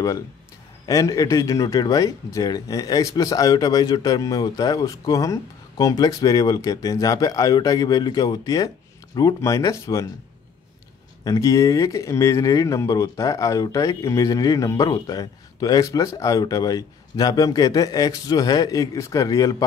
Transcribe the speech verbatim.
And it is denoted by Z. X plus iota by जो term में होता है उसको हम कॉम्प्लेक्स वेरिएबल कहते हैं, जहाँ पे आयोटा की वैल्यू क्या होती है, रूट माइनस वन, यानी कि ये एक इमेजिनरी नंबर होता है, आयोटा एक इमेजिनरी नंबर होता है। तो एक्स प्लस आयोटा बाई, जहाँ पे हम कहते हैं एक्स जो है एक इसका रियल